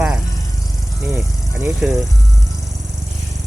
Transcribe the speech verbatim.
นี่อันนี้คือ